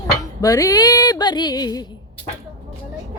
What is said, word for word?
Bari, bari.